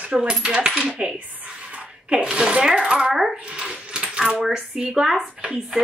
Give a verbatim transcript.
extra one just in case. Okay, so there are our sea glass pieces.